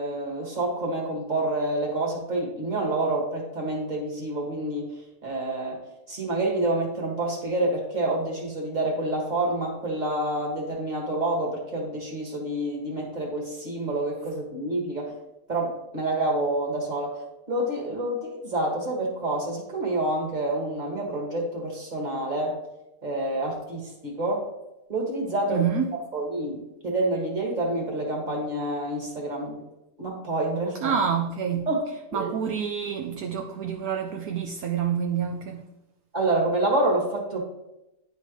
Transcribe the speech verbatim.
Ehm, so come comporre le cose, poi il mio è un lavoro prettamente visivo, quindi eh, sì, magari mi devo mettere un po' a spiegare perché ho deciso di dare quella forma a quel determinato logo, perché ho deciso di, di mettere quel simbolo, che cosa significa, però me la cavo da sola. L'ho uti- l'ho utilizzato, sai per cosa? Siccome io ho anche un mio progetto personale, eh, artistico, l'ho utilizzato in Mhm. capo lì, chiedendogli di aiutarmi per le campagne Instagram, ma poi in realtà... Ah, ok. Ma curi, cioè ti occupi di curare i profili Instagram, quindi anche. Allora, come lavoro l'ho fatto